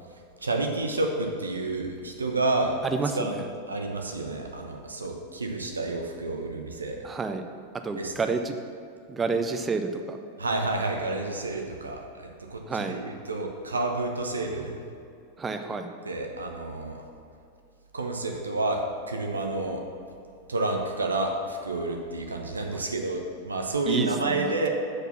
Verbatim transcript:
チャリティーショップっていう人がありますね。ありますよね。あのそう寄付した洋服を売る店。はい。あとガレージガレージセールとか。はいはいはいガレージセールとか。えっとこっちで言うと、はい、カーブートセール。はいはい。であのコンセプトは車のトランクから服を売るっていう感じなんですけど、まあそういう名前で。いい